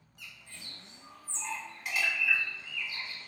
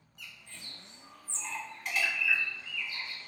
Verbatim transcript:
(no speech)